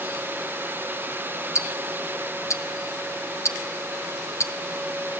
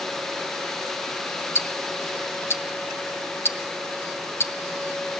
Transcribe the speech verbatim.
(no speech)